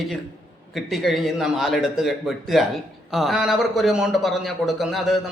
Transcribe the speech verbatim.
കിട്ടിക്കഴിഞ്ഞ് മാലെടുത്ത് വെട്ടിയാൽ ഞാൻ അവർക്കൊരു എമൗണ്ട് പറഞ്ഞാൽ കൊടുക്കുന്നത് അത്